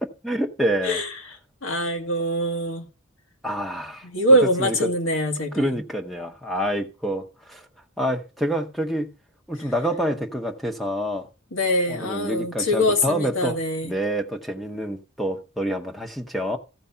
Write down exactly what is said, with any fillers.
예. 아이고, 아, 이걸 못 어땠습니까? 맞췄는데요, 제가. 그러니까요. 아이고. 아, 제가 저기 오늘 좀 나가봐야 될 것 같아서 네, 오늘은 아, 여기까지 하고 다음에 즐거웠습니다. 또, 네. 네, 또 재밌는 또 놀이 한번 하시죠.